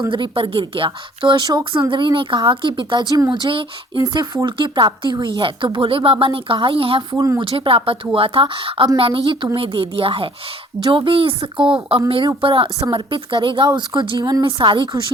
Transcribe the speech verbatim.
सुंदरी पर गिर गया। तो अशोक सुंदरी ने कहा कि पिताजी मुझे इनसे फूल की प्राप्ति हुई है। तो भोले बाबा ने कहा यह फूल मुझे प्राप्त हुआ था, अब मैंने ये तुम्हें दे दिया है। जो भी इसको अब मेरे ऊपर समर्पित करेगा उसको जीवन में सारी खुशी